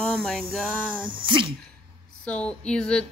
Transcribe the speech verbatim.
Oh my god. So is it